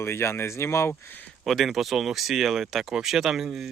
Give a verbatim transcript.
Я не знімав. Один подсолнух сіяли, так взагалі там